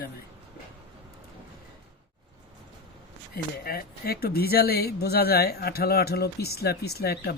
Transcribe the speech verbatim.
এই যে একটু ভিজালেই বোঝা যায় আঠালো আঠালো পিছলা পিছলা একটা